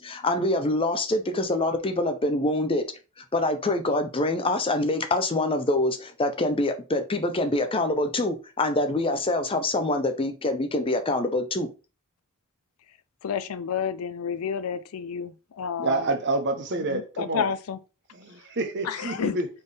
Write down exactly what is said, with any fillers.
And we have lost it because a lot of people have been wounded. But I pray God bring us and make us one of those that can be that people can be accountable to, and that we ourselves have someone that we can we can be accountable to. Flesh and blood didn't reveal that to you. Um, yeah, I, I was about to say that. Come Apostle. On.